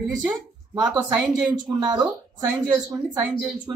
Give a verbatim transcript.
పిలిచి మాతో సైన్ చేయించుకున్నారు. సైన్ చేసుకుని సైన్ చేయించుకుని